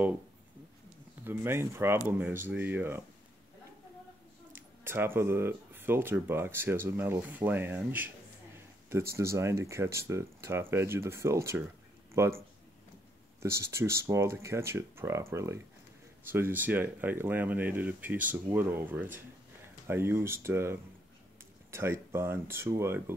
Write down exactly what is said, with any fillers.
The main problem is the uh, top of the filter box has a metal flange that's designed to catch the top edge of the filter, but this is too small to catch it properly. So as you see, I, I laminated a piece of wood over it. I used uh, Titebond two, I believe.